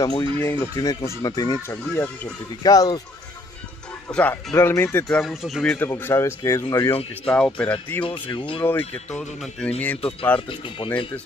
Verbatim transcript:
Muy bien, los tiene con sus mantenimientos al día, sus certificados. O sea, realmente te da gusto subirte porque sabes que es un avión que está operativo, seguro y que todos los mantenimientos, partes, componentes